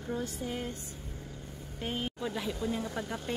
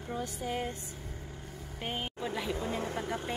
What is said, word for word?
process, paint. Lahi po niya ng pagka-paint.